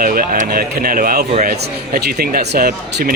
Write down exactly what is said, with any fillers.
and uh, Canelo Alvarez. Uh, do you think that's uh, too many